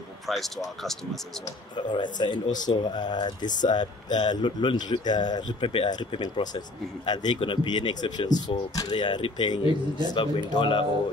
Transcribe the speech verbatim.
price to our customers as well. All right, sir. And also uh, this uh, uh, loan uh, repayment, uh, repayment process, mm-hmm. are there going to be any exceptions for uh, repaying Zimbabwean dollar or